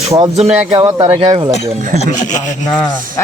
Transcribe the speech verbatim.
সব জন্য একে আবার তারা খাই ফেলা দেবেন না।